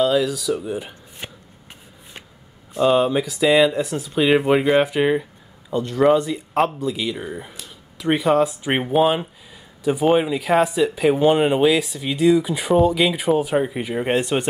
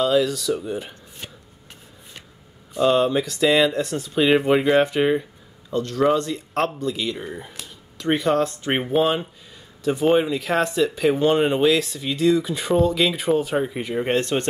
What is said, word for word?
Uh, this is so good. Uh, make a stand, essence depleted, void grafter, Eldrazi Obligator. Three cost, three one. To void, when you cast it, pay one and a waste. If you do, control gain control of target creature. Okay, so it's